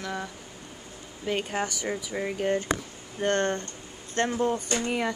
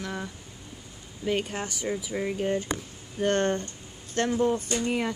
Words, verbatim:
the baitcaster. It's very good. The thimble thingy, I